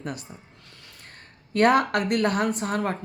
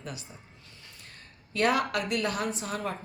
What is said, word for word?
नसतात. या अगदी लहान सहान वाटणाऱ्या